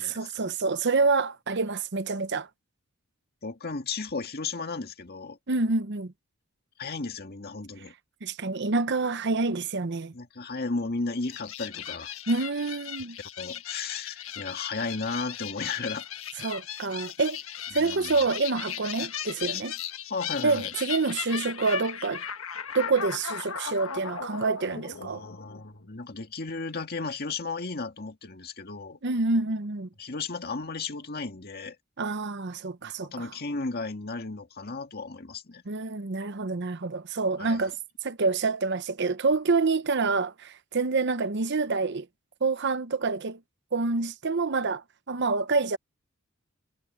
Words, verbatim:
そうそうそう。それはあります。めちゃめちゃ。僕は地方広島なんですけど、うんうんうん。早いんですよ、みんな本当に。確かに田舎は早いですよね。なんか早い、もうみんな家買ったりとか。うーん。でもいや、早いなーって思いながら。そうか。え、それこそ今箱根ですよね。あ、はいはいはで、い。次の就職はどっか、どこで就職しようっていうのは考えてるんですか？あーなんかできるだけ、まあ広島はいいなと思ってるんですけど、うんうんうんうん。広島ってあんまり仕事ないんで、ああ、そうかそう多分か。県外になるのかなとは思いますね。うん、なるほど、なるほど。そう、なんかはい。さっきおっしゃってましたけど、東京にいたら、全然なんかにじゅう代後半とかで結婚してもまだ、あ、まあ若いじゃん。